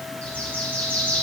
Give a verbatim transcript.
(no speech)